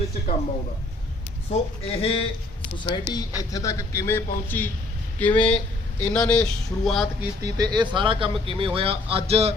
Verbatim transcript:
ਵਿੱਚ ਕੰਮ ਆਉਂਦਾ। ਸੋ ਇਹ ਸੁਸਾਇਟੀ ਇੱਥੇ ਤੱਕ ਕਿਵੇਂ ਪਹੁੰਚੀ, ਕਿਵੇਂ ਇਹਨਾਂ ਨੇ ਸ਼ੁਰੂਆਤ ਕੀਤੀ ਤੇ ਇਹ ਸਾਰਾ ਕੰਮ ਕਿਵੇਂ ਹੋਇਆ, ਅੱਜ